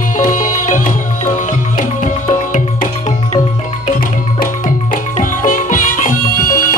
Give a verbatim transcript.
(no speech)